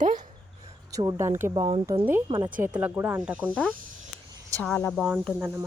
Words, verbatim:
అయితే చూడడానికి బాగుంటుంది, మన చేతులకు కూడా అంటకుండా చాలా బాగుంటుంది అన్నమాట.